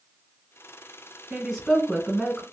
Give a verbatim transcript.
And he spoke like a medical